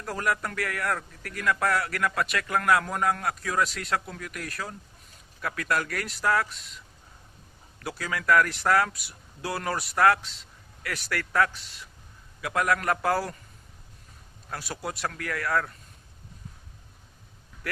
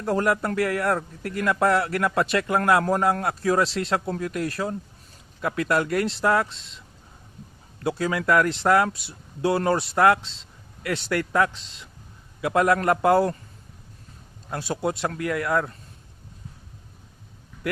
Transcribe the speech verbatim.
Kahulat ng B I R, ginapa, ginapa-check lang namon ang accuracy sa computation. Capital gains tax, documentary stamps, donors tax, estate tax. Kapalang lapaw ang sukot sang B I R.